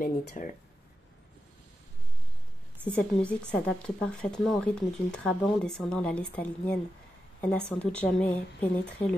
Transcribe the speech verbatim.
Monitor. Si cette musique s'adapte parfaitement au rythme d'une trabant descendant la liste stalinienne, elle n'a sans doute jamais pénétré le